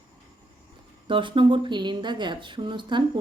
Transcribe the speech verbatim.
দশ নম্বর fill in the gaps, শূন্যস্থান